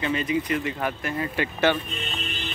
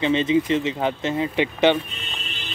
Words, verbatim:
amazing चीज़ दिखाते हैं, tractor